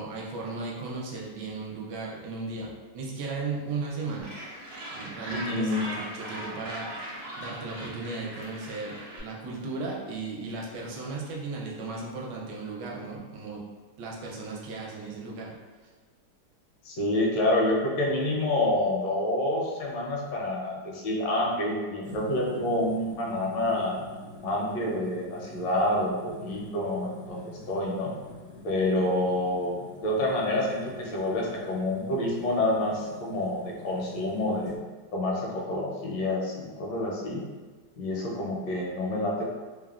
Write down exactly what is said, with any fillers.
hay forma de conocer bien un lugar en un día, ni siquiera en una semana. Realmente necesitas mucho tiempo para darte la oportunidad de conocer la cultura y, y las personas, que al final es lo más importante en un lugar, ¿no? Como las personas que hacen ese lugar. Sí, claro, yo creo que mínimo dos semanas para decir, ah, que y creo que ya tengo un panorama amplio de la ciudad, del pueblito, donde estoy, ¿no? Pero de otra manera siento que se vuelve hasta como un turismo nada más como de consumo, de tomarse fotografías y cosas así, y eso como que no me late